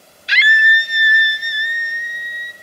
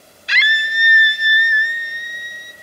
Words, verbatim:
(no speech)